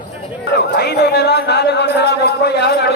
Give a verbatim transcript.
ఐదు వేల నాలుగు వందల ముప్పై ఆరు